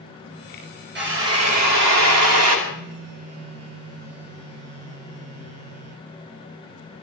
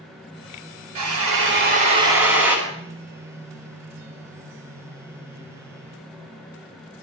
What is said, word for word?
(no speech)